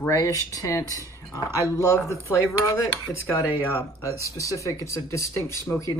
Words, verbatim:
grayish tint. Uh, I love the flavor of it. It's got a, uh, a specific, it's a distinct smokiness